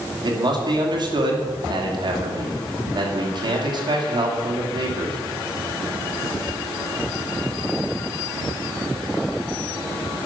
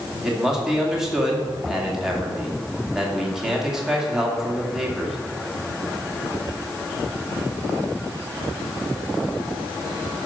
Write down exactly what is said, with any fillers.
It must be understood, added Everly, that we can't expect help from the paper.